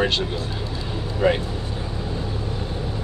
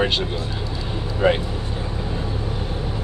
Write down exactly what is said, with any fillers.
Right.